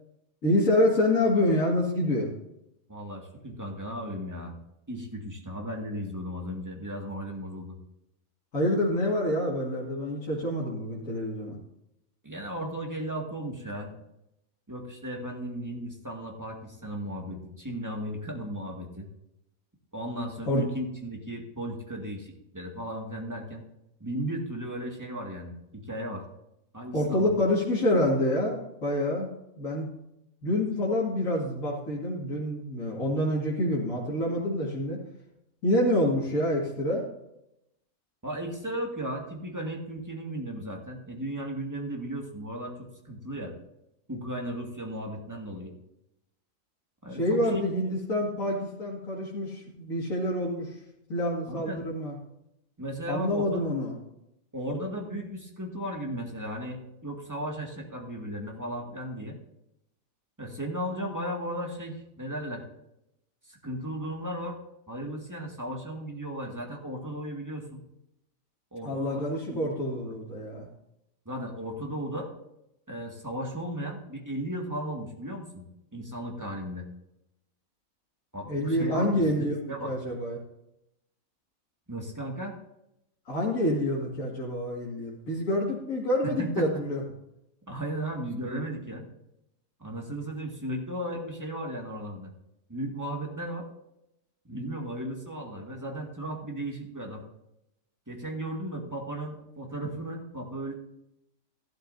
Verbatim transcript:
İyi Serhat, sen ne yapıyorsun ya? Nasıl gidiyor? Vallahi şükür kanka, ne yapayım ya. İş güç işte, haberleri izliyordum az önce. Biraz moralim bozuldu. Hayırdır, ne var ya haberlerde? Ben hiç açamadım bugün televizyonu. Gene ortalık elli altı olmuş ya. Yok işte efendim, Hindistan'la Pakistan'ın muhabbeti, Çin'le Amerika'nın muhabbeti. Ondan sonra Or ülkenin içindeki politika değişiklikleri falan filan derken bin bir türlü öyle şey var yani. Hikaye var. Hangisini Ortalık anlatayım? karışmış herhalde ya. Bayağı. Ben dün falan biraz baktıydım. Dün mü, ondan önceki gün mü hatırlamadım da şimdi. Yine ne olmuş ya ekstra? Ha, ekstra yok ya. Tipik hani Türkiye'nin gündemi zaten. E, dünyanın gündemi de biliyorsun. Bu aralar çok sıkıntılı ya. Ukrayna-Rusya muhabbetinden dolayı. Hani Şey çok vardı, şey. Hindistan, Pakistan karışmış, bir şeyler olmuş. Silahlı saldırı Aynen. mı? Mesela bak Anlamadım orada onu. orada da büyük bir sıkıntı var gibi mesela. Hani yok savaş açacaklar birbirlerine falan filan diye. Ya senin alacağın bayağı bu aralar şey, ne derler, sıkıntılı durumlar var. Hayırlısı yani, savaşa mı gidiyor olay? Zaten Orta Doğu'yu biliyorsun. Orta Allah, Doğu'da karışık ortalığı orada ya. zaten Orta Doğu'da e, savaş olmayan bir elli yıl falan olmuş, biliyor musun? İnsanlık tarihinde. Bak bu elli, şeye bak, hangi elli istatistiğe yıllık bak. acaba? Nasıl kanka? Hangi elli yıllık acaba o elli yıl? Biz gördük mü? Görmedik diye hatırlıyorum. Aynen abi, biz göremedik ya. Anasını satayım, sürekli olarak bir şey var yani oralarda. Büyük muhabbetler var. Bilmiyorum, hayırlısı vallahi. Ve zaten Trump bir değişik bir adam. Geçen gördün mü Papa'nın fotoğrafını? Papa öyle